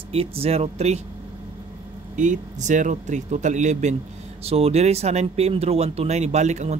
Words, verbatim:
eight zero three. eight zero three. Total eleven. So, diri sa nine p m draw one to nine. Ibalik ang one